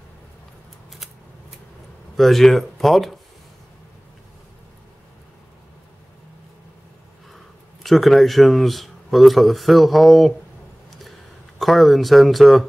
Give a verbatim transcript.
There's your pod. Two connections, what looks like the fill hole, coil in centre,